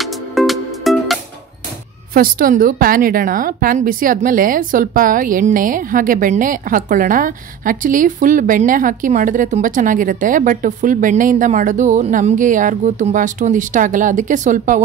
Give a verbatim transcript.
First ಒಂದು PAN ಇಡೋಣ. PAN ಬಿಸಿ ಆದಮೇಲೆ ಸ್ವಲ್ಪ ಎಣ್ಣೆ ಹಾಗೆ ಬೆಣ್ಣೆ ಹಾಕ್ಕೊಳ್ಳೋಣ. ಆ್ಯಕ್ಚುಲಿ ಫುಲ್ ಬೆಣ್ಣೆ ಹಾಕಿ ಮಾಡಿದ್ರೆ ತುಂಬ ಚೆನ್ನಾಗಿರುತ್ತೆ, ಬಟ್ ಫುಲ್ ಬೆಣ್ಣೆಯಿಂದ ಮಾಡೋದು ನಮಗೆ ಯಾರಿಗೂ ತುಂಬ ಅಷ್ಟೊಂದು ಇಷ್ಟ ಆಗಲ್ಲ. ಅದಕ್ಕೆ ಸ್ವಲ್ಪ